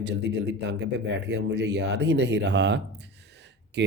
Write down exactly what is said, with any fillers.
जल्दी जल्दी टांगे पे बैठ गया, मुझे याद ही नहीं रहा कि